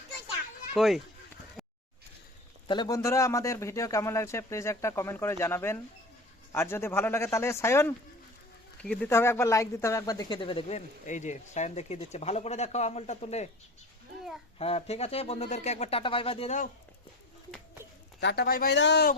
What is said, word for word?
কই তাহলে বন্ধুরা আমাদের ভিডিও কেমন লাগছে প্লিজ একটা কমেন্ট করে জানাবেন আর যদি ভালো লাগে তাহলে সায়ন কি দিতে হবে একবার লাইক দিতে হবে একবার দেখিয়ে দেবে দেখবেন এই যে সায়ন দেখিয়ে দিচ্ছে ভালো করে দেখো আঙুলটা তুলে হ্যাঁ ঠিক আছে বন্ধুদেরকে একবার টাটা বাই বাই দিয়ে দাও টাটা বাই বাই দাও।